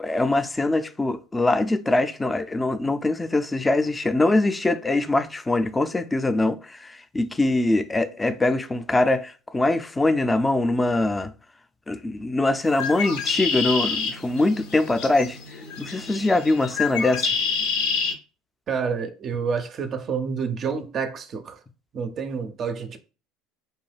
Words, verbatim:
É uma cena, tipo, lá de trás, que não, eu não, não tenho certeza se já existia. Não existia é, smartphone, com certeza não. E que é, é pego, tipo, um cara com iPhone na mão, numa, numa cena mó antiga, no, tipo, muito tempo atrás. Não sei se você já viu uma cena dessa. Cara, eu acho que você tá falando do John Textor. Não tem um tal de